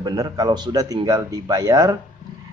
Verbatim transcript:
benar kalau sudah tinggal dibayar